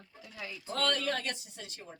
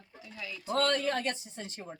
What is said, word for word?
Oh, yeah, I guess since you were